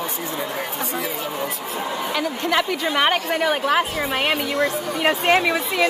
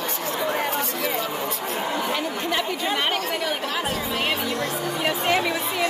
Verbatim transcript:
Season and you see it as a whole season. And can that be dramatic? Because I know, like last year in Miami, you were, you know, Sammy was seeing